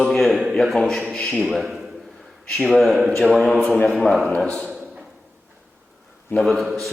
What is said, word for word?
sobie jakąś siłę, siłę działającą jak magnes. Nawet